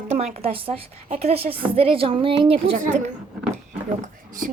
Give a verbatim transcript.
Arkadaşlar. Arkadaşlar sizlere canlı yayın yapacaktık. Yok. Şimdi